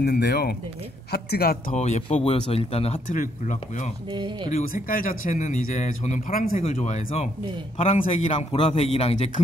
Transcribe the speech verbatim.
있는데요. 네. 하트가 더 예뻐 보여서 일단은 하트를 골랐고요. 네. 그리고 색깔 자체는 이제 저는 파란색을 좋아해서 네. 파란색이랑 보라색이랑 이제 금